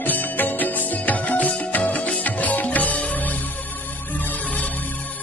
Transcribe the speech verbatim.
(no speech)